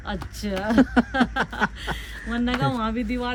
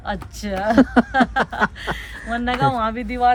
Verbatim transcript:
अच्छा वरना का वहाँ भी दीवार